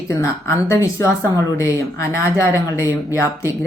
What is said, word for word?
അന്ധവിശ്വാസങ്ങളുടെയും അനാചാരങ്ങളുടെയും വ്യാപ്തി